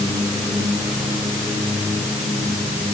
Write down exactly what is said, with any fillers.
(no speech)